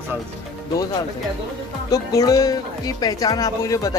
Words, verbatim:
साल से दो साल से। तो गुड़ की पहचान आप मुझे बताइए।